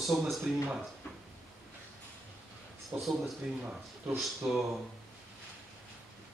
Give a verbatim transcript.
Способность принимать. Способность принимать. То, что